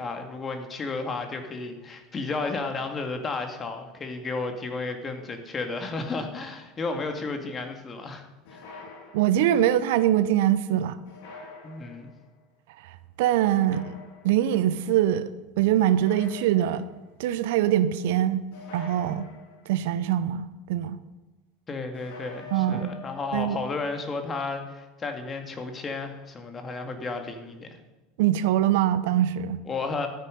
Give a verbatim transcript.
啊，如果你去过的话，就可以比较一下两者的大小，可以给我提供一个更准确的，因为我没有去过静安寺嘛。我其实没有踏进过静安寺了，嗯，但灵隐寺我觉得蛮值得一去的，就是它有点偏，然后在山上嘛，对吗？对对对，嗯，是的。然后好多人说他在里面求签什么的，好像会比较灵一点。你求了吗？当时？我